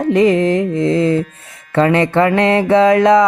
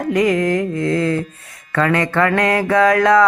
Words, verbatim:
ಕಣೆ ಕಣೆಗಳ